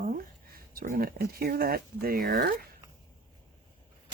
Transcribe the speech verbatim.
So we're going to adhere that there.